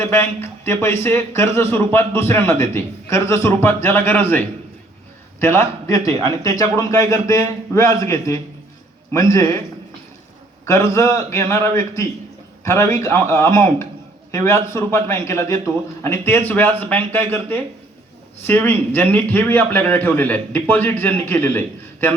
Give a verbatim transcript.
Bank ते पैसे कर्ज स्वरूपात दुसऱ्यांना देते, कर्ज स्वरूपात ज्याला गरज आहे त्याला देते आणि त्याच्याकडून काय करते, व्याज घेते. म्हणजे कर्ज घेणारा व्यक्ती ठराविक अमाऊंट हे व्याज स्वरूपात बँकेला देतो आणि तेच व्याज बँक काय करते, सेविंग ज्यांनी ठेवी आपल्याकडे ठेवलेल्या आहेत, डिपॉझिट ज्यांनी केलेलं आहे त्यांना